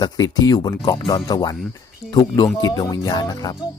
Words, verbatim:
ศักดิ์สิทธิ์ที่อยู่บนเกาะดอนสวรรค์ทุกดวงจิตดวงวิญญาณนะครับ